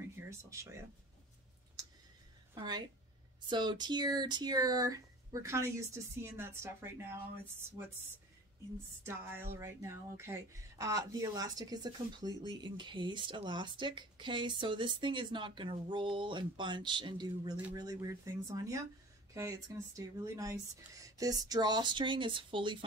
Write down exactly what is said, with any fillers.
right here, so I'll show you. All right, so tier, tier, we're kind of used to seeing that stuff right now. It's what's in style right now. Okay, uh, the elastic is a completely encased elastic. Okay, so this thing is not gonna roll and bunch and do really, really weird things on you. Okay, it's gonna stay really nice. This drawstring is fully